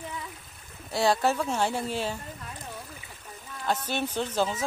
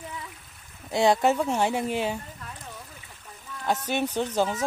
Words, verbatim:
에, 깔박 ngay nè nghe, à stream số giống